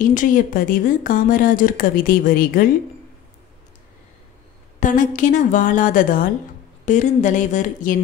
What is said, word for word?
இன்றைய பதிவு காமராஜர் கவிதை வரிகள். தனக்கென வாழாததால் பெருந்தலைவர் என்